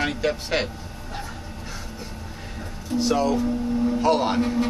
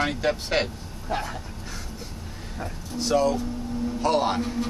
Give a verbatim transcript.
Johnny Depp said. So, hold on.